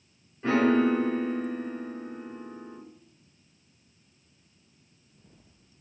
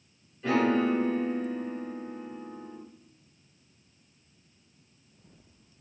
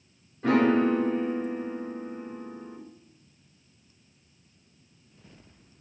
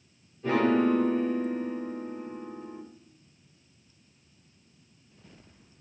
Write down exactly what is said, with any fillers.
(no speech)